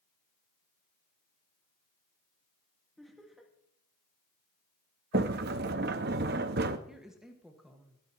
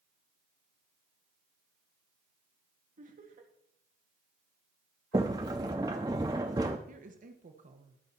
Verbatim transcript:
Here is April calling.